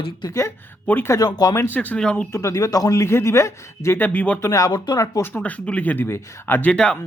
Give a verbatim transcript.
দিক থেকে পরীক্ষা যখন কমেন্ট সেকশনে যখন উত্তরটা দিবে তখন লিখে দিবে যে এটা বিবর্তনে আবর্তন, আর প্রশ্নটা শুধু লিখে দিবে। আর যেটা